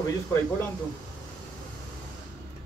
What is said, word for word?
Ellos por ahí volando.